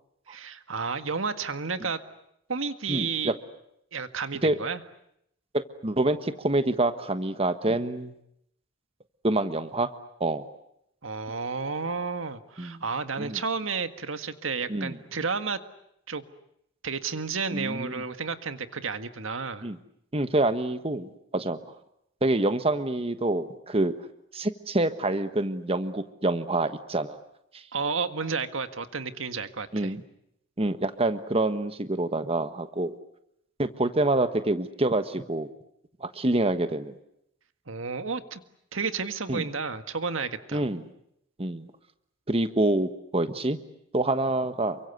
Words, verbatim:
아, 영화 장르가 음, 그러니까 코미디가 가미된 그게 거야? 그러니까 로맨틱 코미디가 가미가 된 음악 영화? 어, 어, 음, 아, 나는 음, 처음에 들었을 때 약간 음, 드라마 쪽 되게 진지한 음, 내용으로 생각했는데 그게 아니구나. 음, 음, 그게 아니고, 맞아. 되게 영상미도 그 색채 밝은 영국 영화 있잖아. 어, 어, 뭔지 알 것 같아. 어떤 느낌인지 알 것 같아. 음, 음, 약간 그런 식으로다가 하고, 볼 때마다 되게 웃겨가지고, 막 힐링하게 되는. 오, 어, 되- 되게 재밌어 음, 보인다. 적어놔야겠다. 음, 음. 그리고 뭐였지? 또 하나가